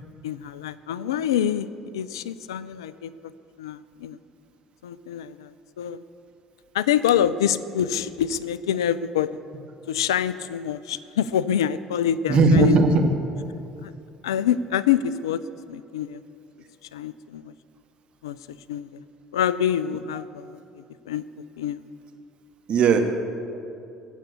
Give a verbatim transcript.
in her life. And why i- is she sounding like a professional? You know, something like that. So I think all of this push is making everybody to shine too much. For me, I call it they're shining too much. I, I think I think it's what is making them to shine too much on social media. Probably you will have uh, a different opinion. Yeah,